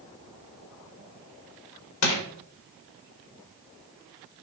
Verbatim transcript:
(no speech)